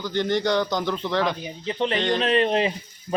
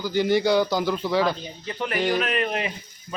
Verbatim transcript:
ਜਿੰਨੀ ਕੁ ਤੰਦਰੁਸਤ ਬੈੜ ਜਿੱਥੋਂ ਲਈ ਉਹਨਾਂ